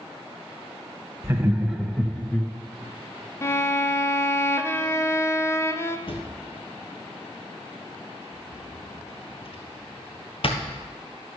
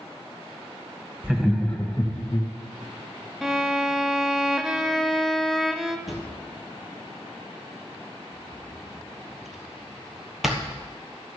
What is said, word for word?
(no speech)